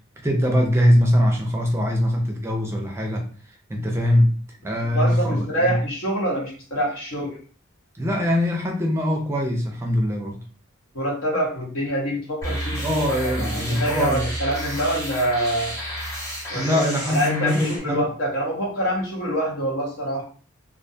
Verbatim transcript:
بتبدأ بقى تجهز مثلا عشان خلاص لو عايز مثلا تتجوز ولا حاجة. انت فاهم؟ آه اصلا خل... مستريح في الشغل ولا مش مستريح في الشغل؟ لا يعني لحد ما هو كويس الحمد لله برضه. مرتبك والدنيا دي بتفكر تسيب اه حاجه ولا اه الكلام من ده ولا ولا لا إلى حد قاعد ما تعمل شغل ماشي. لوحدك؟ انا بفكر اعمل شغل لوحدي والله الصراحه.